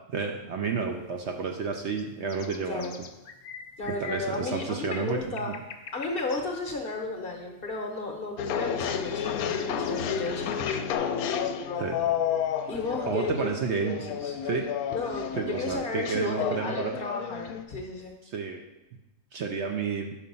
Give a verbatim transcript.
É, a mim não, o sea, por decir así, es algo que llevo Claro, antes. ¿Qué claro, tal eso? claro. A ¿Te está mí, a mí me obsesionando muy? gusta, a mí me gusta obsesionarme con alguien, pero no, no te voy a mentir, no soy una persona sospechosa. Sí. ¿Y vos ¿A vos te qué, parece que es? ¿Sí? no, ¿Qué yo quiero cosa? ¿Qué saber si querés vos te poner pones a ahora? trabajar. Sí, sí, sí. Sí, sería mi